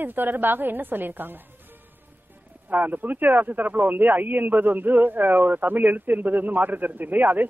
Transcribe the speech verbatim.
இது தொடர்பாக என்ன சொல்லியிருக்காங்க? அந்த புதுச்சேரி அரசு தரப்புல வந்து ஐ என்பது வந்து ஒரு தமிழ் எழுத்து என்பது வந்து மாற்று கருத்து இல்லை. அதே